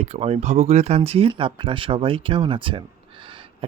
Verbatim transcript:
আমি ভবঘুরে তানজিল, আপনারা সবাই কেমন আছেন?